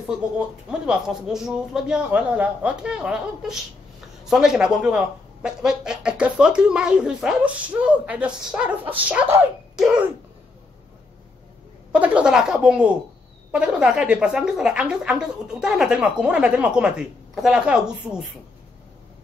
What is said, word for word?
Moi, je dis en français, bonjour, tout va bien, voilà, voilà, ok, voilà. Son qui n'a pas compris, I can fuck you, my friend, and the son of a shadow. Peut-être que dans la cabongo, peut-être que dans la cas dépassé, en anglais, en anglais, on a tellement comment, on a tellement commenté. Dans la cas, où sous